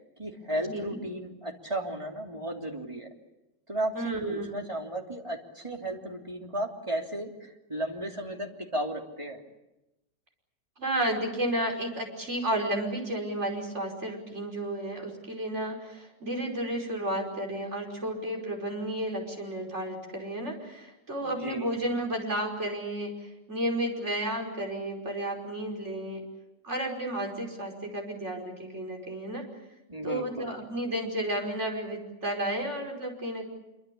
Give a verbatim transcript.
कि हेल्थ जी। रूटीन अच्छा होना ना बहुत ज़रूरी है। तो मैं आपसे ये पूछना हुँ। चाहूँगा कि अच्छे हेल्थ रूटीन को आप कैसे लंबे समय तक टिकाऊ रखते हैं? हाँ, देखिए ना एक अच्छी और लंबी चलने वाली स्वास्थ्य रूटीन जो है उसके लिए ना धीरे-धीरे शुरुआत करें और छोटे प्रबंधनीय लक्ष्य निर्धारित करें, है ना? तो अपने जी, भोजन में बदलाव करिए, नियमित व्यायाम करें, पर्याप्त नींद लें और अपने मानसिक स्वास्थ्य का भी ध्यान रखें कहीं न कहीं, है ना? तो मतलब बिल्कुल। अपनी दिनचर्या में ना विविधता लाएँ और मतलब कहीं न